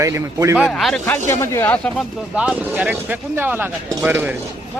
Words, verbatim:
पहिले मग पोळी अरे खालच्या म्हणजे असं म्हणतो दाल कॅरेट फेकून द्यावा लागत. बरोबर.